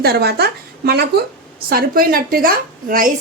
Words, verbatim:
తర్వాత మనకు సరిపోయినట్టుగా రైస్